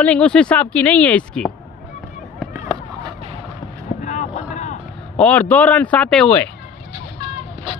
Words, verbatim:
Bowling उस हिसाब की नहीं है इसकी। और दो रन आते हुए